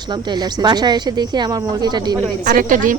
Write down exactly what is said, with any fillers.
আসলাম টেলার্সে, বাসায় এসে দেখি আমার মুরগিটা ডিম দিচ্ছে, আরেকটা ডিম